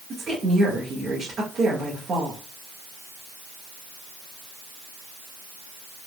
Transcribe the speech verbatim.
Let's get nearer, he urged, up there by the fall.